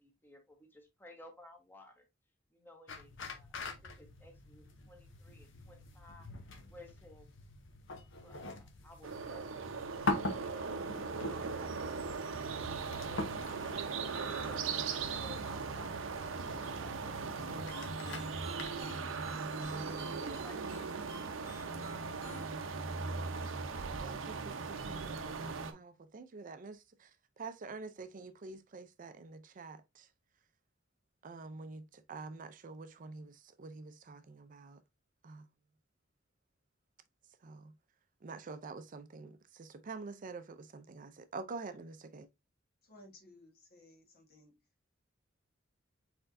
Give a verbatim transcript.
be fearful. We just pray over our water. You know, in the, uh, I think it's Exodus twenty-three and twenty-five, where it says, uh, I will powerful. Thank you for that. Mister Pastor Ernest said, can you please place that in the chat? Um, when you, t- I'm not sure which one he was, what he was talking about. Uh, so I'm not sure if that was something Sister Pamela said or if it was something I said. Oh, go ahead, Minister Gate. Just wanted to say something